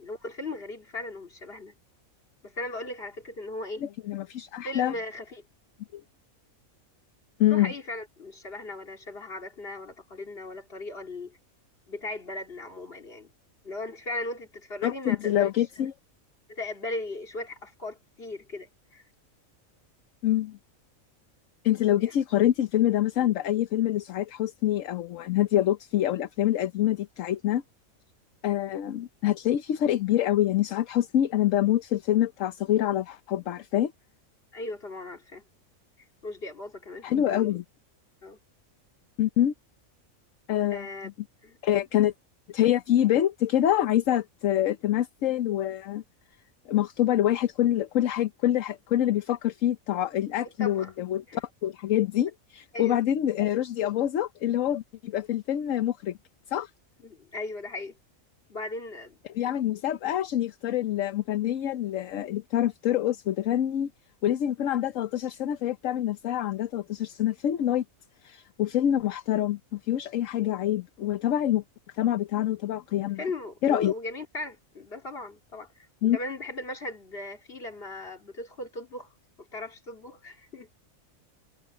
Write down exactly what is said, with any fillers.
هو الفيلم غريب فعلا ومش شبهنا، بس انا بقول لك على فكره ان هو ايه، لكن مفيش احلى. فيلم خفيف. ده امم حقيقي فعلا مش شبهنا ولا شبه عاداتنا ولا تقاليدنا ولا الطريقه ال- بتاعت بلدنا عموما يعني. لو انت فعلا وانت بتتفرجي بالظبط، ما انت لو تقدريش جيتي. تتقبلي شويه افكار كتير كده. مم. انت لو جيتي قارنتي الفيلم ده مثلا بأي فيلم لسعاد حسني او نادية لطفي او الافلام القديمة دي بتاعتنا، آه هتلاقي في فرق كبير قوي. يعني سعاد حسني انا بموت في الفيلم بتاع صغير على الحب، عارفاه؟ ايوه طبعا عارفاه، رشدي اباظه كمان حلو قوي. اه مهم. آه آه، آه كانت هي في بنت كده عايزة ت- تمثل ومخطوبة لواحد، كل كل حاجة كل ح- كل اللي بيفكر فيه الطع- الأكل الطبخ. وال- والطبخ والحاجات دي. ايوه وبعدين آه، رشدي أباظة اللي هو بيبقى في الفيلم مخرج، صح؟ ايوه ده حقيقي. وبعدين بيعمل مسابقة عشان يختار المغنية اللي اللي بتعرف ترقص وتغني، ولازم يكون عندها تلتاشر سنة، فهي بتعمل نفسها عندها تلتاشر سنة. فيلم لايت وفيلم محترم ما فيهوش أي حاجة عيب، وتبع المجتمع بتاعنا وتبع قيمنا. فيلم إيه رأيك؟ و- وجميل فعلا، ده طبعا طبعا. مم. وكمان بحب المشهد فيه لما بتدخل تطبخ ومبتعرفش تطبخ.